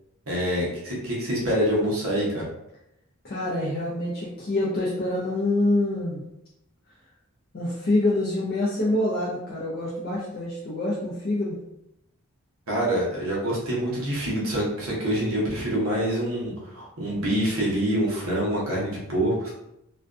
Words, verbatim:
É, o que, que, que que você espera de almoço aí, cara? Cara, é realmente aqui eu tô esperando um, um fígadozinho bem acebolado, cara. Eu gosto bastante. Tu gosta de um fígado? Cara, eu já gostei muito de fígado, só, que- só que hoje em dia eu prefiro mais um, um bife ali, um frango, uma carne de porco.